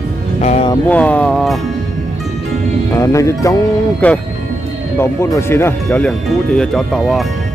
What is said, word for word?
à, mua à, này trong cơ đóng bún vào xin á cho liền cũ thì cho tàu